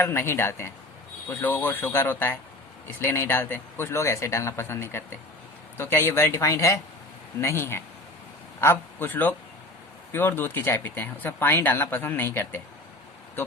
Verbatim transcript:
नहीं डालते हैं। कुछ लोगों को शुगर होता है इसलिए नहीं डालते, कुछ लोग ऐसे डालना पसंद नहीं करते। तो क्या ये वेल डिफाइंड है? नहीं है। अब कुछ लोग प्योर दूध की चाय पीते हैं, उसमें पानी डालना पसंद नहीं करते, तो